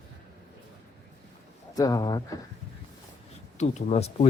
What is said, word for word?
Так. Тут у нас